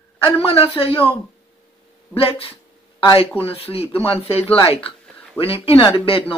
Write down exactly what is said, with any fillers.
And the man I say, yo, Blex, I couldn't sleep. The man says like, when him in the bed now,